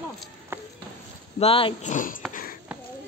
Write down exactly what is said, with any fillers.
Bye.